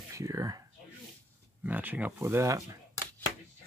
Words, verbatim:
here, matching up with that.